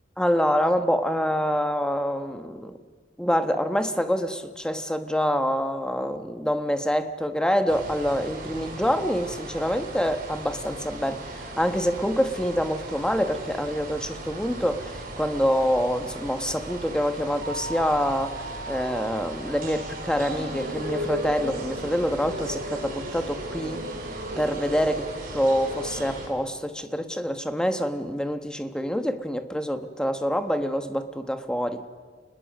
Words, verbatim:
Allora, vabbè, ehm, guarda, ormai sta cosa è successa già da un mesetto, credo. Allora, i primi giorni, sinceramente, abbastanza bene, anche se comunque è finita molto male perché è arrivato a un certo punto, quando insomma, ho saputo che aveva chiamato sia eh, le mie più care amiche che mio fratello, che mio fratello tra l'altro si è catapultato qui per vedere che tutto fosse a posto, eccetera, eccetera. Cioè, a me sono venuti cinque minuti e quindi ho preso tutta la sua roba e gliel'ho sbattuta fuori.